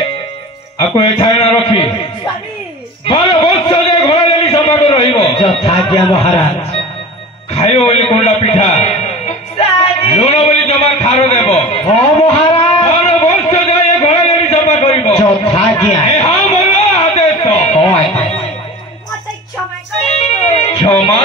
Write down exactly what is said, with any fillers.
आको एठाय ना रखी बार वर्ष जे घोड़ा लेली सभा को रहिबो जथा क्या महाराज खायो बोली कोंडा पिठा लूण बोली जमा खारो देबो हां महाराज बार वर्ष जे घोड़ा लेली सभा करिबो जथा क्या ए हां मोर आदेश हां मते क्षमा कर क्षमा